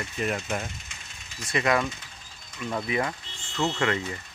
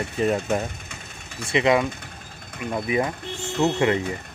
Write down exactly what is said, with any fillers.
किया जाता है, जिसके कारण नदियाँ सूख रही है।